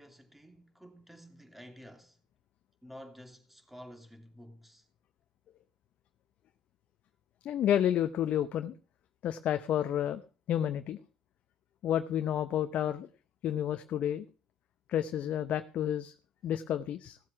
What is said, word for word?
Curiosity could test the ideas, not just scholars with books. And Galileo truly opened the sky for uh, humanity. What we know about our universe today traces uh, back to his discoveries.